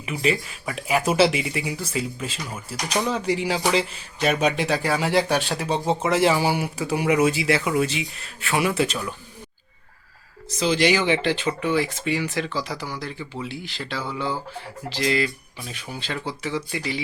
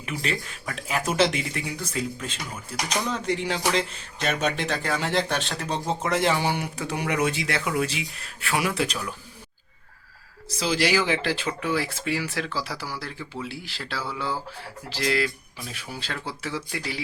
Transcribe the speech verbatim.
Today, but এতটা দেরিতে কিন্তু সেলিব্রেশন হচ্ছে। তো চলো আর দেরি না করে যার বার্থডে তাকে আনা যাক, তার সাথে বক বক করা যায়। আমার মুখ তো তোমরা রোজই দেখো, রোজই শোনো, তো চলো। সো যাই হোক, একটা ছোট্ট এক্সপিরিয়েন্সের কথা তোমাদেরকে বলি, সেটা হলো যে মানে সংসার করতে করতে ডেলি